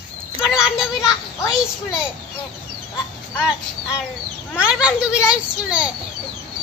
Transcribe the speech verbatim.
তোমার বান্ধবীরা ওই স্কুলে আর আর মার বান্ধবীরা স্কুলে